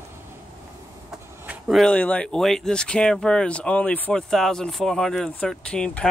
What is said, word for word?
Really lightweight. This camper is only four thousand four hundred thirteen pounds.